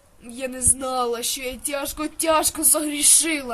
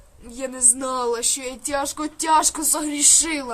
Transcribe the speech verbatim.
Я не знала, що я тяжко-тяжко загрішила.